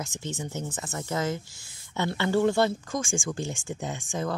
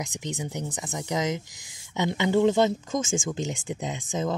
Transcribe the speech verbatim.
recipes and things as I go. Um, and all of our courses will be listed there. So